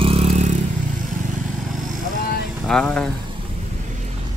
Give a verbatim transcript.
Bye bye. Bye.